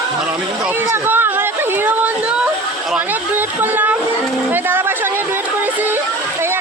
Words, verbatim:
আর আমি কিন্তু অফিসে দেখো আমার একটা হিরো বন্ধু অনেক ডুয়েট করলাম এই দাদাভাইয়ের সঙ্গে ডুয়েট করেছি